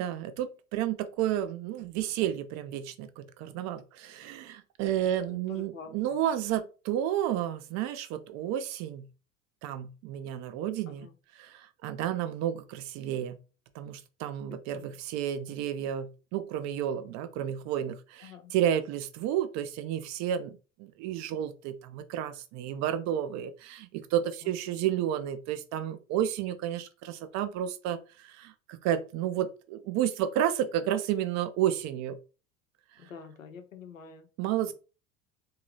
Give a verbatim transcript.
Да, тут прям такое, ну, веселье прям вечное, какой-то карнавал. Э, Тоже н классно. но зато, знаешь, вот осень там, у меня на родине, Ага. она намного красивее, потому что там, во-первых, все деревья, ну, кроме елок, да, кроме хвойных, Ага. теряют листву, то есть они все и желтые, там, и красные, и бордовые, и кто-то все М. еще зеленый. То есть там осенью, конечно, красота просто какая-то, ну вот, буйство красок как раз именно осенью. Да, да, я понимаю. Мало